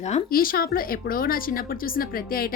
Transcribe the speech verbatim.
ఈ షాప్ లో ఎప్పుడో నా చిన్నప్పుడు చూసిన ప్రతి ఐటమ్